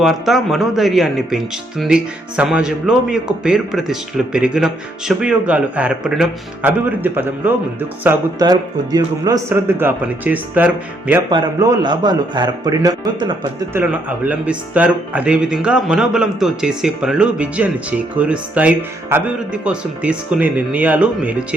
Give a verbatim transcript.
వార్త మనోధైర్యాన్ని పెంచుతుంది. సమాజంలో మీ యొక్క పేరు ప్రతిష్టలు పెరగడం, శుభయోగాలు ఏర్పడడం, అభివృద్ధి పదంలో ముందుకు సాగుతారు. ఉద్యోగంలో శ్రద్ధగా పనిచేస్తారు. వ్యాపారంలో లాభాలు ఏర్పడిన నూతన పద్ధతులను అవలంబిస్తారు. అదేవిధంగా మనోబలంతో చేసే పనులు విజయాన్ని చేకూరుస్తాయి. అభివృద్ధి కోసం తీసుకునే నిర్ణయాలు మేలు